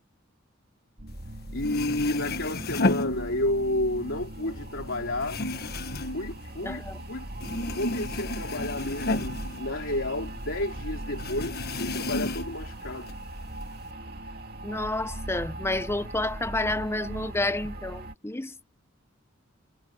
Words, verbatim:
E naquela semana eu não pude trabalhar, fui, fui, fui, comecei a trabalhar mesmo, na real, dez dias depois, fui trabalhar todo machucado. Nossa, mas voltou a trabalhar no mesmo lugar então. Isso.